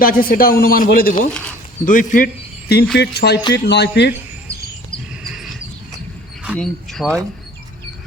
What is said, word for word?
আছে সেটা অনুমান বলে দেব। দুই ফিট, তিন ফিট, ছয় ফিট, নয় ফিট, তিন ছয়